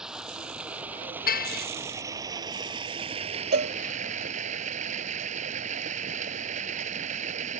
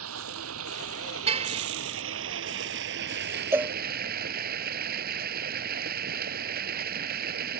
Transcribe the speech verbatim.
(no speech)